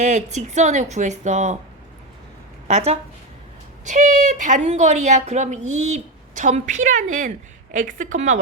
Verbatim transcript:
직선을 구했어. 맞아? 최단거리야. 그러면 이 점 P라는 x,